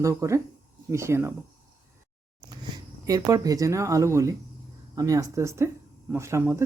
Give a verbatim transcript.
বন্ধ করে মিশিয়ে নেব। এরপর ভেজে নেওয়া আলুগুলি আমি আস্তে আস্তে মশলার মধ্যে